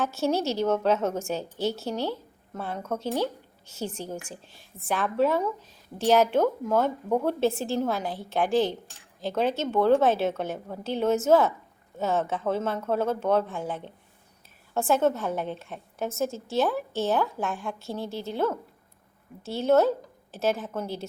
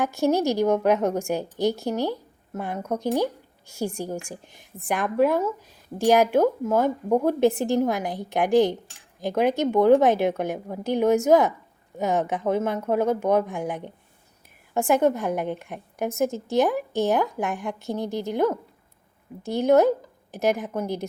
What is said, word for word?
শাকখিনি দি দিব পৰা হৈ গৈছে এইখিনি মাংসখিনি সিজি গৈছে জাব্ৰাং দিয়াটো মই বহুত বেছি দিন হোৱা নাই শিকা দেই এগৰাকী বড়ো বাইদেৱে ক'লে ভণ্টি লৈ যোৱা গাহৰি মাংসৰ লগত বৰ ভাল লাগে সঁচাকৈ ভাল লাগে খাই তাৰপিছত এতিয়া এয়া লাই শাকখিনি দি দিলোঁ দি লৈ এটা ঢাকন দি দিছোঁ